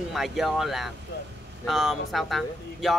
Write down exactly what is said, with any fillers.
mà do là uh, sao ta do